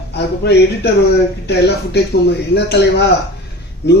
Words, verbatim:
அதுக்கப்புறம் எடிட்டர் கிட்ட எல்லா ஃபுட்டேஜ் போகும்போது என்ன தலைவா நீ